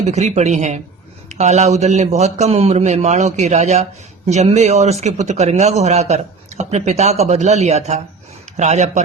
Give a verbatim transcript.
बिखरी पड़ी हैं। अलाउद्दीन ने बहुत कम उम्र में माणों के राजा जम्बे और उसके पुत्र करिंगा को हराकर अपने पिता का बदला लिया था। राजा